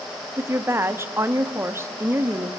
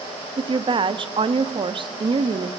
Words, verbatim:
Keep your badge on your horse in your unit